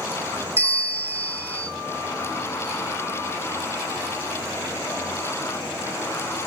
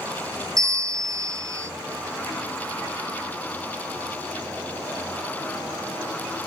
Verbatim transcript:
(no speech)